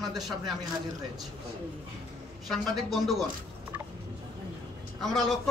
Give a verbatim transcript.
আপনাদের সামনে আমি হাজির হয়েছি। সাংবাদিক বন্ধুগণ, আমরা লক্ষ্য